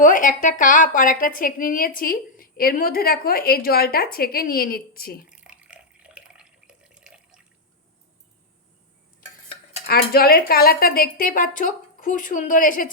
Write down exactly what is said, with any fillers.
তো একটা কাপ আর একটা ছেঁকনি নিয়েছি, এর মধ্যে দেখো এই জলটা ছেঁকে নিয়ে নিচ্ছি। আর জলের কালারটা দেখতেই পাচ্ছ খুব সুন্দর এসেছে।